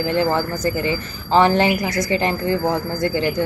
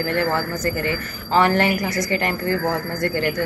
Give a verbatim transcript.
पहले बहुत मज़े करे, ऑनलाइन क्लासेस के टाइम पे भी बहुत मज़े करे थे।